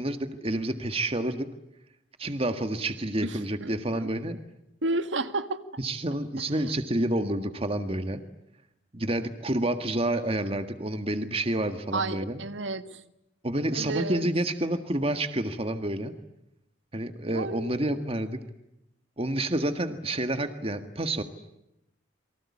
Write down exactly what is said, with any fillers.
alırdık. Elimize pet şişe alırdık. Kim daha fazla çekirge yakalayacak diye falan böyle. Pet şişenin içine çekirge doldurduk falan böyle. Giderdik kurbağa tuzağı ayarlardık. Onun belli bir şeyi vardı falan Ay böyle. evet. O böyle sabah gelince Evet. gerçekten de kurbağa çıkıyordu falan böyle. Hani e, onları yapardık. Onun dışında zaten şeyler hak yani paso.